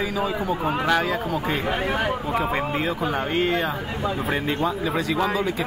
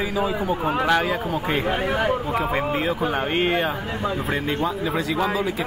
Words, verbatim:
Y no, y como con rabia, como que, como que ofendido con la vida. Le ofrecí, le ofrecí guandolo y que